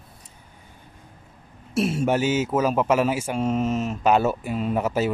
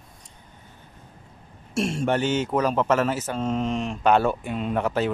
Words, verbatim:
Bali kulang pa pala ng isang palo yung nakatayo